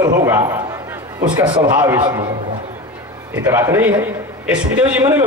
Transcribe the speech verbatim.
होगा उसका स्वभाव इसमें होगा। ये तो बात नहीं है। सुखदेव जी मन में